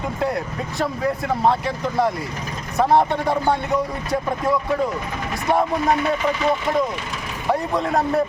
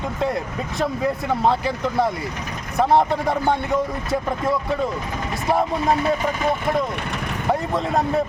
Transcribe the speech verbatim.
ఉంటే భిక్షం వేసిన మాకెంతుండాలి? సనాతన ధర్మాన్ని గౌరవించే ప్రతి ఒక్కడు, ఇస్లామును నమ్మే ప్రతి ఒక్కడు, బైబిల్ని నమ్మే